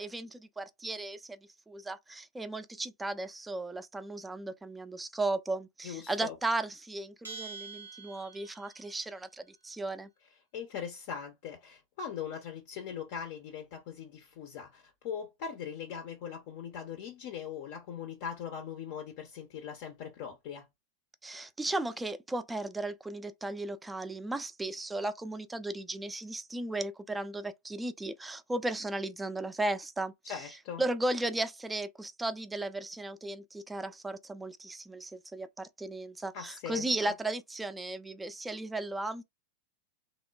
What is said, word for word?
evento di quartiere si è diffusa e molte città adesso la stanno usando cambiando scopo. Giusto. Adattarsi e includere elementi nuovi fa crescere una tradizione. È interessante. Quando una tradizione locale diventa così diffusa, può perdere il legame con la comunità d'origine o la comunità trova nuovi modi per sentirla sempre propria? Diciamo che può perdere alcuni dettagli locali, ma spesso la comunità d'origine si distingue recuperando vecchi riti o personalizzando la festa. Certo. L'orgoglio di essere custodi della versione autentica rafforza moltissimo il senso di appartenenza, Ha così la senso. tradizione vive sia a livello ampio